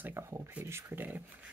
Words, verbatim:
like a whole page per day.